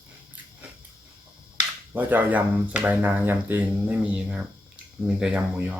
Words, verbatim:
ว่าจะเอายำสบายนางยำตีนไม่มีนะครับมีแต่ยำหมูยอ